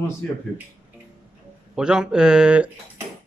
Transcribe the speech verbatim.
yapıyor. Hocam ee,